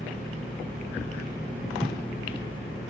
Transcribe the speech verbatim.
(no speech)